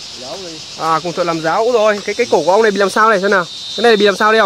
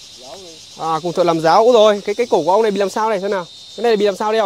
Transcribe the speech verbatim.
À, cùng thợ làm giáo rồi. Cái cái cổ của ông này bị làm sao này xem nào? Cái này bị làm sao đây không?